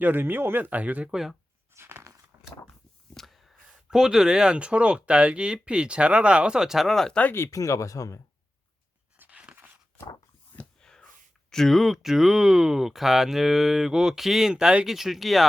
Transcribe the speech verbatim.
여름이 오면 알게 될 거야. 보드레안 초록 딸기 잎이 자라라. 어서 자라라. 딸기 잎인가 봐 처음에. 쭉쭉 가늘고 긴 딸기 줄기야.